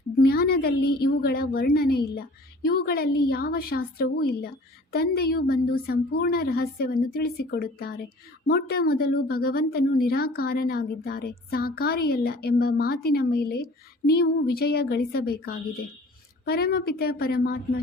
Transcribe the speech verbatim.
ಜ್ಞಾನದಲ್ಲಿ ಇವುಗಳ ವರ್ಣನೆ ಇಲ್ಲ, ಇವುಗಳಲ್ಲಿ ಯಾವ ಶಾಸ್ತ್ರವೂ ಇಲ್ಲ. ತಂದೆಯು ಬಂದು ಸಂಪೂರ್ಣ ರಹಸ್ಯವನ್ನು ತಿಳಿಸಿಕೊಡುತ್ತಾರೆ. ಮೊಟ್ಟ ಮೊದಲು ಭಗವಂತನು ನಿರಾಕಾರನಾಗಿದ್ದಾರೆ, ಸಾಕಾರಿಯಲ್ಲ ಎಂಬ ಮಾತಿನ ಮೇಲೆ ನೀವು ವಿಜಯ ಗಳಿಸಬೇಕಾಗಿದೆ. ಪರಮಪಿತ ಪರಮಾತ್ಮ